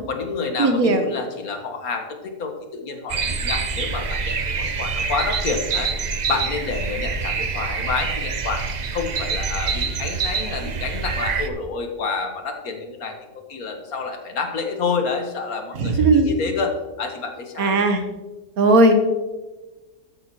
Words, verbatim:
Còn những người nào mà Mình ví dụ hiểu. như là chỉ là họ hàng thân thích thôi thì tự nhiên họ ngại nếu mà cảm nhận cái món quà nó quá đắt tiền đấy. Bạn nên để người nhận cảm thấy thoải mái khi nhận quà, không phải là, à, bị áy náy hay là bị gánh nặng là "Ôi giời ơi, quà mà đắt tiền như thế này thì có khi lần sau lại phải đáp lễ thôi." Đấy, sợ là mọi người sẽ nghĩ như thế cơ. À, thì bạn thấy sao? À, rồi.